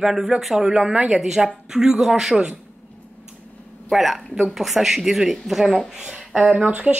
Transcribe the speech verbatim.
Ben, le vlog sort le lendemain, il y a déjà plus grand chose. Voilà, donc pour ça je suis désolée, vraiment. Euh, mais en tout cas, je